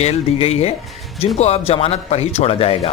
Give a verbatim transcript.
Jail दी गई है, जिनको अब जमानत पर ही छोड़ा जाएगा।